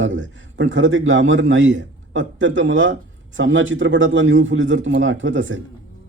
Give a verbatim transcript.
लागलं आहे, पण खरं ते ग्लॅमर नाही आहे. अत्यंत मला सामना चित्रपटातला निळू फुले जर तुम्हाला आठवत असेल